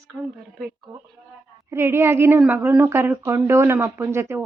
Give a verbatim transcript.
ಇಸ್ಕೊಂಡು ಬರಬೇಕು. ರೆಡಿಯಾಗಿ ನನ್ನ ಮಗಳನ್ನೂ ಕರ್ಕೊಂಡು ನಮ್ಮ ಅಪ್ಪನ ಜೊತೆ